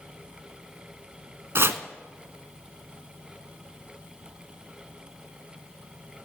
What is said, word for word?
(no speech)